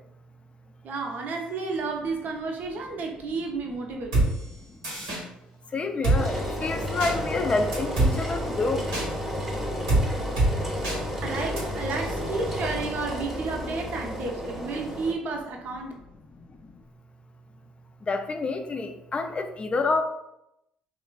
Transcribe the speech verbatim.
Yeah, honestly, love this conversation. They keep me motivated. Same here. It feels like we are helping each other grow. I like, I like keep sharing our weekly updates and tips. It will keep us account. Definitely. And if either of